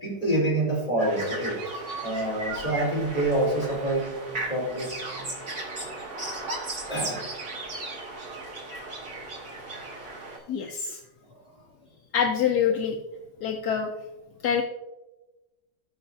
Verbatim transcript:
people living in the forest. Okay, uh, so I think they also suffer from this. Yes, absolutely. Like uh, there